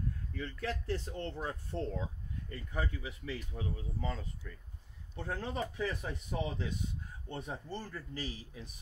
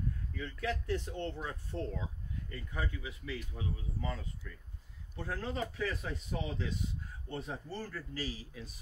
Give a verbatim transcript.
You'll get this over at Fore in County Westmeath, where there was a monastery. But another place I saw this was at Wounded Knee in